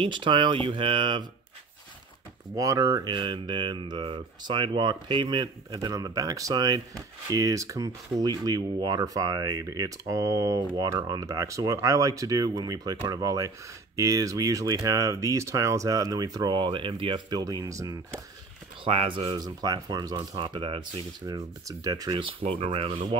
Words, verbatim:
Each tile you have water and then the sidewalk pavement, and then on the back side is completely waterified. It's all water on the back. So what I like to do when we play Carnevale is we usually have these tiles out and then we throw all the M D F buildings and plazas and platforms on top of that. So you can see there are bits of detritus floating around in the water.